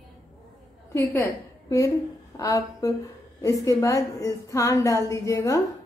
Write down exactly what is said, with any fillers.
ठीक है। फिर आप इसके बाद स्थान डाल दीजिएगा